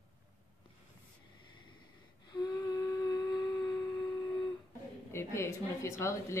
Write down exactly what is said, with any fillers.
P X et hundrede fireogtredive, det